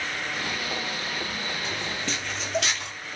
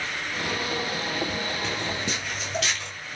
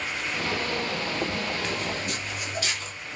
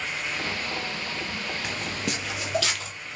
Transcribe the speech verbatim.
(no speech)